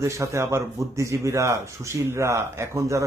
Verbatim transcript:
ওদের সাথে আবার বুদ্ধিজীবীরা, সুশীলরা, এখন যারা